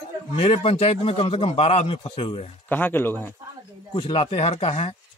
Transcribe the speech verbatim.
मेरे पंचायत में कम से कम बारह आदमी फंसे हुए हैं। कहाँ के लोग हैं? कुछ लातेहार का हैं,